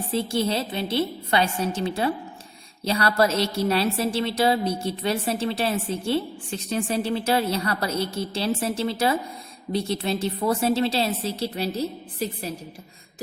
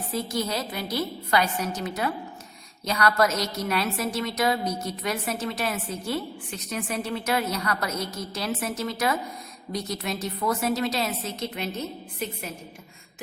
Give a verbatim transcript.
सी की है पच्चीस सेंटीमीटर, यहाँ पर ए की नौ सेंटीमीटर, बी की बारह सेंटीमीटर एंड सी की सोलह सेंटीमीटर। यहाँ पर ए की दस सेंटीमीटर, बी की चौबीस सेंटीमीटर एंड सी की छब्बीस सेंटीमीटर।